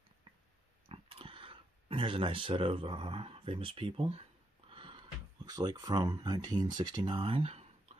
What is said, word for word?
Here's a nice set of uh, famous people. Looks like from nineteen sixty-nine.